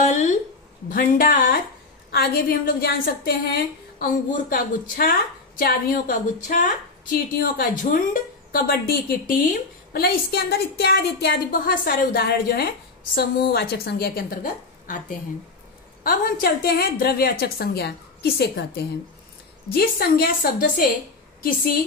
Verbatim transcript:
फल, भंडार, आगे भी हम लोग जान सकते हैं अंगूर का गुच्छा, चाबियों का गुच्छा, चींटियों का झुंड, कबड्डी की टीम, मतलब इसके अंदर इत्यादि इत्यादि बहुत सारे उदाहरण जो हैं समूहवाचक संज्ञा के अंतर्गत आते हैं। अब हम चलते हैं द्रव्यवाचक संज्ञा किसे कहते हैं। जिस संज्ञा शब्द से किसी